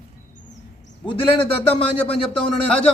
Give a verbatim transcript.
బుద్ధి లేని దద్దమ్మ అని చెప్పని చెప్తా ఉన్నాను. రాజా